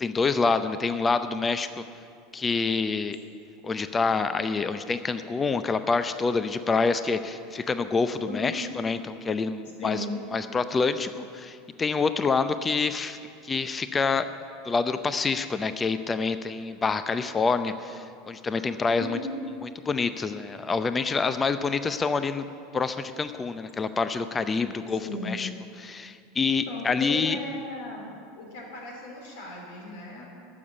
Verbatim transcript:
tem dois lados, né? Tem um lado do México que onde tá aí, onde tem Cancún, aquela parte toda ali de praias que fica no Golfo do México, né? Então que é ali mais mais pro Atlântico, e tem o outro lado que que fica do lado do Pacífico, né? Que aí também tem Barra Califórnia, onde também tem praias muito muito bonitas, né? Obviamente as mais bonitas estão ali no, próximo de Cancún, né? Naquela parte do Caribe, do Golfo do México. E ali